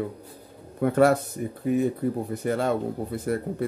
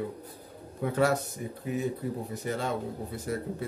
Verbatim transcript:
Prends classe, écrit, écrit professeur là, ou professeur compétent.